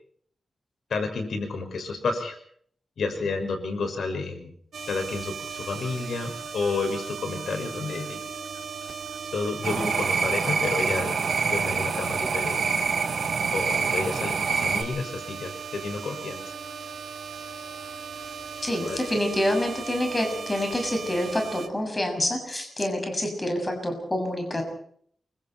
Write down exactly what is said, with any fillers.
cada quien tiene como que su espacio, ya sea en domingo salen cada quien su, su familia, o he visto comentarios donde todo, yo vivo con mi pareja, pero ella duerme en una cama diferente, o ella sale con sus amigas, así ya teniendo confianza. Sí, Igual, definitivamente tiene que, tiene que existir el factor confianza, tiene que existir el factor comunicación